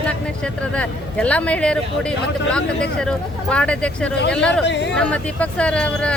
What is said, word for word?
ನಾಲ್ಕನೇ ಕ್ಷೇತ್ರದ ಎಲ್ಲ ಮಹಿಳೆಯರು ಕೂಡಿ ಮತ್ತು ಬ್ಲಾಕ್ ಅಧ್ಯಕ್ಷರು ವಾರ್ಡ್ ಅಧ್ಯಕ್ಷರು ಎಲ್ಲರೂ ನಮ್ಮ ದೀಪಕ್ ಸರ್ ಅವರ